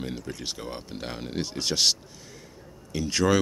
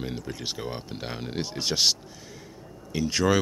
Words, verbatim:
I mean, the bridges go up and down, and it's, it's just enjoyable.